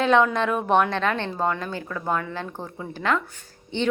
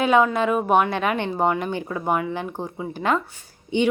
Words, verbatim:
ఎలా ఉన్నారు? బాగున్నారా? నేను బాగున్నా, మీరు కూడా బాగుండాలని కోరుకుంటున్నా.